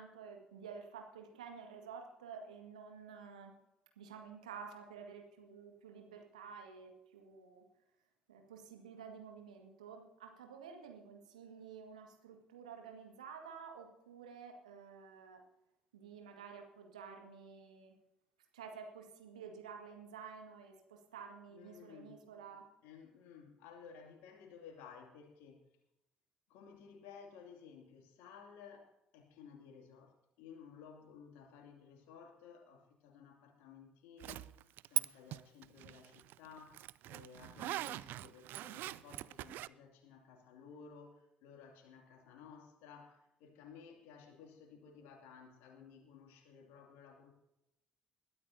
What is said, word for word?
di aver fatto il Kenya Resort e non diciamo in casa per avere più, più libertà e più eh, possibilità di movimento. A Capo Verde mi consigli una struttura organizzata oppure eh, di magari appoggiarmi, cioè se è possibile girarla in zaino e spostarmi in isola in isola? Mm-hmm. Allora dipende dove vai, perché come ti ripeto, ad esempio Sal è piena di resort. Io non l'ho voluta fare il resort, ho affittato un appartamentino, siamo stati al centro della città, e a cena a casa loro, loro a cena a casa nostra, perché a me piace questo tipo di vacanza, quindi conoscere proprio la cultura